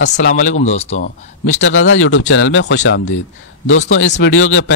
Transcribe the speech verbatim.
अस्सलाम वालेकुम दोस्तों, मिस्टर रज़ा यूट्यूब चैनल में खुश आमदीद। दोस्तों, इस वीडियो के